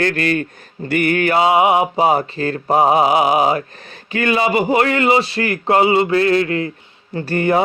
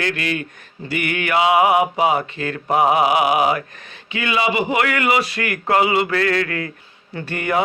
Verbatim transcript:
দিয়া পাখির পায়, কি লাভ হইল শিকল বেড়ি দিয়া।